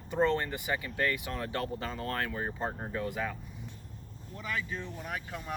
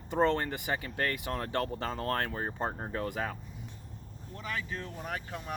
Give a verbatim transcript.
throw into second base on a double down the line where your partner goes out. What I do when I come out